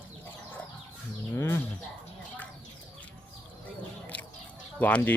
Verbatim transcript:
หวานดี